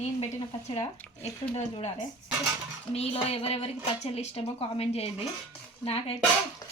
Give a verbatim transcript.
నేను పెట్టిన పచ్చడి ఎట్లుంటుందో చూడాలి. మీలో ఎవరెవరికి పచ్చళ్ళు ఇష్టమో కామెంట్ చేయండి. నాకైతే